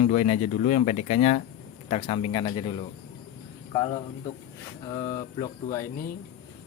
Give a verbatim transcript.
Duain aja dulu, yang P D K-nya kita kesampingkan aja dulu. Kalau untuk uh, blok dua ini